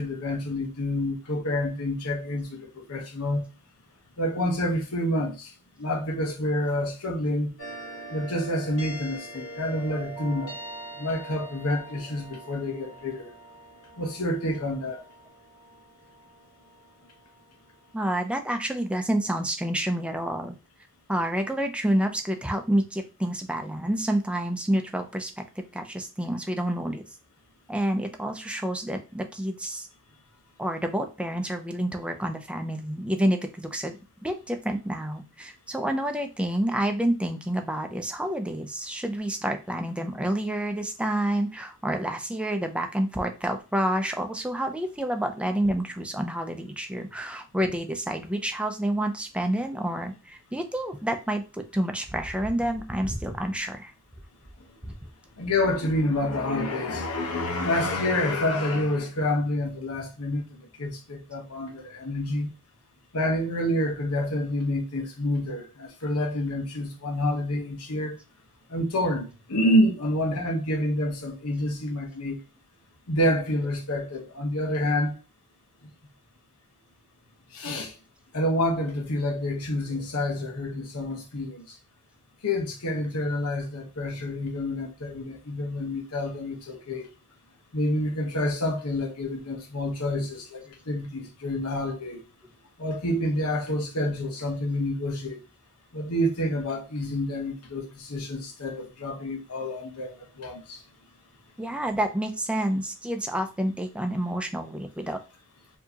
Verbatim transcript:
eventually do co-parenting check-ins with a professional, like once every three months. Not because we're uh, struggling, but just as a maintenance thing, kind of like a tune-up. Might help prevent issues before they get bigger. What's your take on that? Uh, that actually doesn't sound strange to me at all. Uh, regular tune-ups could help me keep things balanced. Sometimes neutral perspective catches things we don't notice. And it also shows that the kids or the both parents are willing to work on the family, even if it looks a bit different now. So another thing I've been thinking about is holidays. Should we start planning them earlier this time? Or last year, the back and forth felt rushed. Also, how do you feel about letting them choose on holiday each year? Where they decide which house they want to spend in? Or do you think that might put too much pressure on them? I'm still unsure. I get what you mean about the holidays. Last year, I felt like we were scrambling at the last minute and the kids picked up on the energy. Planning earlier could definitely make things smoother. As for letting them choose one holiday each year, I'm torn. On one hand, giving them some agency might make them feel respected. On the other hand, I don't want them to feel like they're choosing sides or hurting someone's feelings. Kids can internalize that pressure even when I'm te- even when we tell them it's okay. Maybe we can try something like giving them small choices like activities during the holiday, while keeping the actual schedule something we negotiate. What do you think about easing them into those decisions instead of dropping it all on them at once? Yeah, that makes sense. Kids often take on emotional weight without